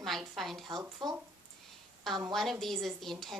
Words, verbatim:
might find helpful. Um, one of these is the intense